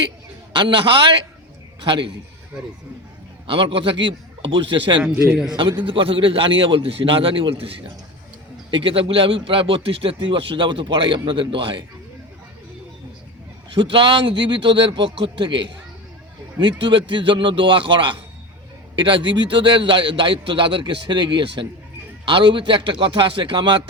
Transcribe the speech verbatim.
আর না হয় খারিজি। আমার কথা কি বুঝতেছেন? আমি কিন্তু কথাগুলো জানিয়ে বলতেছি, না জানিয়ে বলতেছি না। এই কিতাবগুলি আমি প্রায় বত্রিশ তেত্রিশ বছর যাবত পড়াই আপনাদের দোয়ায়। সুতরাং জীবিতদের পক্ষ থেকে মৃত্যু ব্যক্তির জন্য দোয়া করা, এটা জীবিতদের দায়িত্ব, যাদেরকে ছেড়ে গিয়েছেন। আরবিতে একটা কথা আছে, কামাত